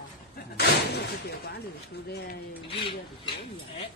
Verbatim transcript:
这个血管流出的流的这些。哎。